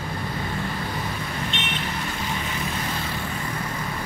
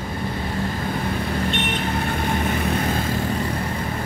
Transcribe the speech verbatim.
(no speech)